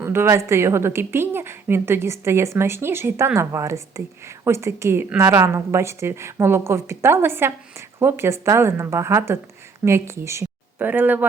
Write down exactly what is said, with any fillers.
довести його до кипіння, він тоді стає смачніший та наваристий. Ось такий на ранок, бачите, молоко впіталося, хлоп'я стали набагато м'якіші. Переливаю